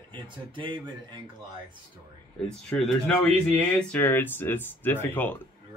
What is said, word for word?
It's a David and Goliath story. It's true. There's no easy answer. It's it's difficult. Right.